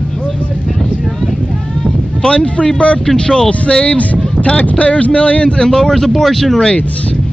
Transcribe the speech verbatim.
Fund free birth control saves taxpayers millions and lowers abortion rates.